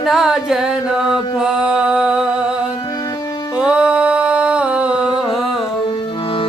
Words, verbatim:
না যেন ফল ও